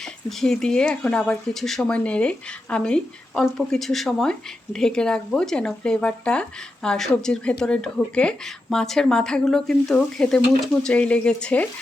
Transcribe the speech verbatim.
ঘি দিয়ে এখন আবার কিছু সময় নেড়ে আমি অল্প কিছু সময় ঢেকে রাখবো যেন ফ্লেভারটা সবজির ভেতরে ঢোকে। মাছের মাথাগুলো কিন্তু খেতে মুচমুচেই লেগেছে।